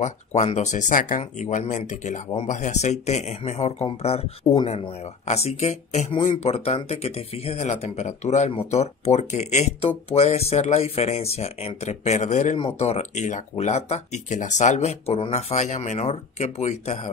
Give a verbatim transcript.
cuando se sacan, igualmente que las bombas de aceite, es mejor comprar una nueva. Así que es muy importante que te fijes de la temperatura del motor, porque esto puede ser la diferencia entre perder el motor y la culata y que la salves por una falla menor que pudiste haber.